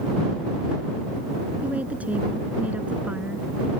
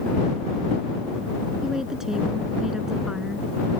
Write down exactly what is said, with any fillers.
He laid the table, made up the fire.